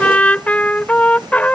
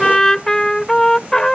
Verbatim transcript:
(no speech)